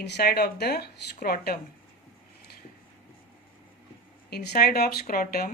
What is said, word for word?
inside of the scrotum. Inside of scrotum